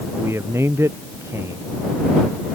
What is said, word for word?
We have named it Cain.